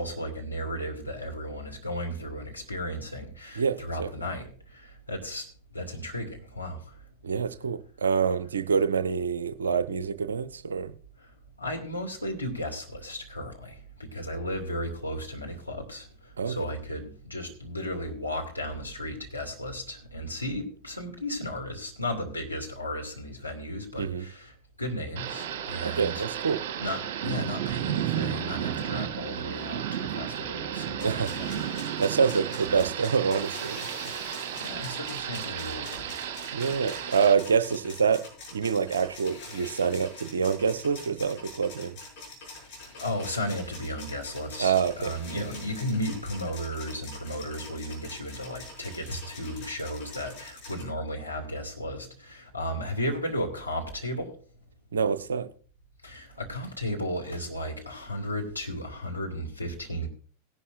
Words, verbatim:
also like a narrative that everyone is going through and experiencing yeah, throughout so. the night. That's that's intriguing. Wow. Yeah, it's cool. Um, do you go to many live music events, or? I mostly do guest list currently because I live very close to many clubs. Okay. So I could just literally walk down the street to guest list and see some decent artists. Not the biggest artists in these venues, but mm-hmm. good names. And okay, that's cool. Not, yeah, not paying anything. Not extra all the way out to festivals. That sounds like the best one. Yeah. Uh, guest list, is that, you mean like actual, you're signing up to be on guest list, or is that like a club name? Oh, signing up to be on guest lists. Uh, okay. um, you know, you can meet promoters, and promoters will even get you into like tickets to shows that wouldn't normally have guest list. Um, have you ever been to a comp table? No, what's that? A comp table is like one hundred to one hundred fifteen